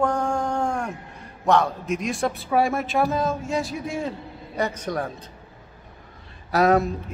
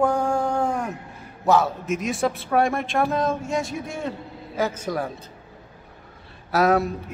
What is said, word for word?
One. Wow, did you subscribe my channel? Yes, you did. Excellent. Um,